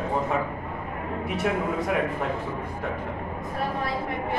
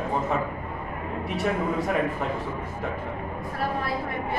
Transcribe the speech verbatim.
What her teacher Nurul Sir and Fly also start. Assalamualaikum.